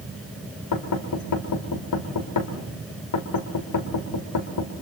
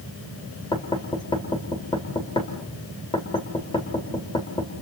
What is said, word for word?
(no speech)